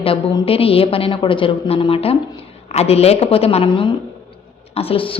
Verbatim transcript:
డబ్బు ఉంటేనే ఏ పనైనా కూడా జరుగుతుందన్నమాట. అది లేకపోతే మనము అసలు